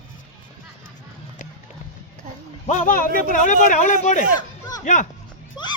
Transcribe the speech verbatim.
வா வா அப்படியே போடு அப்படியே போடு அப்படியே போடு யா